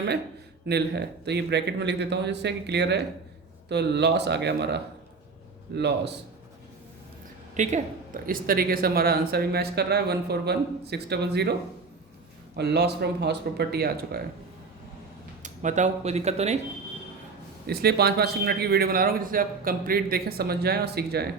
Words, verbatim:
में नील है। तो ये ब्रैकेट में लिख देता हूँ जिससे कि क्लियर है। तो लॉस आ गया हमारा, लॉस, ठीक है। तो इस तरीके से हमारा आंसर भी मैच कर रहा है, one four one six double zero, और लॉस फ्रॉम हाउस प्रॉपर्टी आ चुका है। बताओ कोई दिक्कत तो नहीं? इसलिए पाँच पाँच मिनट की वीडियो बना रहा हूँ जिससे आप कंप्लीट देखें, समझ जाएं और सीख जाएं।